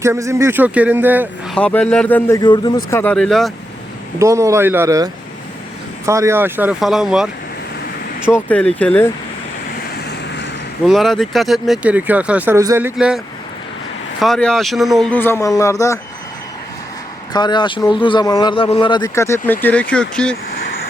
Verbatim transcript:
Ülkemizin birçok yerinde haberlerden de gördüğümüz kadarıyla don olayları, kar yağışları falan var. Çok tehlikeli. Bunlara dikkat etmek gerekiyor arkadaşlar. Özellikle kar yağışının olduğu zamanlarda kar yağışının olduğu zamanlarda bunlara dikkat etmek gerekiyor ki